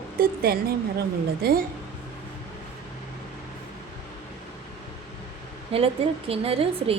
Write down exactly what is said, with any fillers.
பத்து தென்னை மரம் உள்ளது. நிலத்தில் கிணறு, ஃப்ரீ